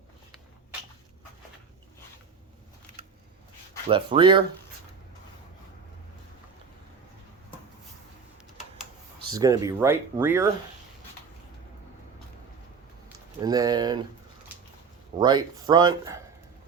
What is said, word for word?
Left rear. This is going to be right rear. And then right front.